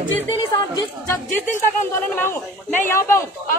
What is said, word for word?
जिस दिन इस जिस जिस दिन तक आंदोलन में हूँ मैं यहाँ पे हूँ।